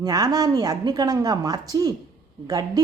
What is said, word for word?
జ్ఞానాన్ని అగ్నికణంగా మార్చి గడ్డి